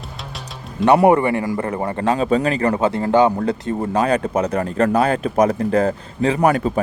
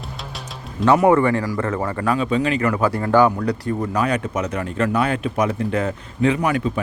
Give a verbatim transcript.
நம்ம ஒரு வேண்டிய நண்பர்களுக்கு வணக்கம். நாங்கள் இப்போ எங்கே நிற்கிறோன்னு பார்த்தீங்கன்னா முல்லைத்தீவு நாயாட்டு பாலத்தில் நிற்கிறோம். நாயாட்டு பாலத்தின் நிர்மாணிப்பு